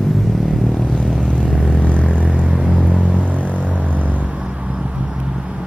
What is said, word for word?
(no speech)